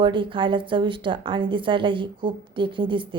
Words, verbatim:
वडी खायला चविष्ट आणि दिसायलाही खूप देखणी दिसते.